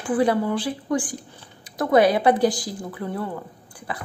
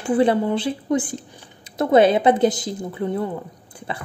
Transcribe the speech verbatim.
Vous pouvez la manger aussi. Donc ouais, il n'y a pas de gâchis. Donc l'oignon, c'est parfait.